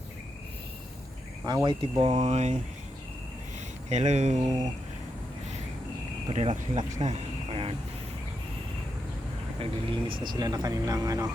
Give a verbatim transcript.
My whitey boy. Hello. Relax relax na. Ayan. Naglilinis na sila na kanilang ano